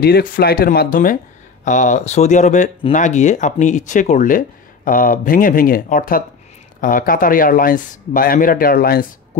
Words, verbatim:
direct ফ্লাইটের মাধ্যমে Saudi আরবে না গিয়ে আপনি ইচ্ছে করলে ভেঙে ভেঙে অর্থাৎ কাতার এয়ারলাইন্স বা এমিরেট এয়ারলাইন্স